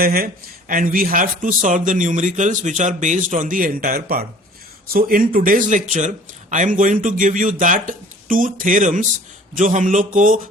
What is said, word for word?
है, and we have to solve the numericals which are based on the entire part. So in today's lecture I am going to give you that two theorems जो हम लोग को